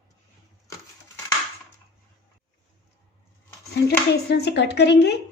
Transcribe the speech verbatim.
centre से इस तरह से कट करेंगे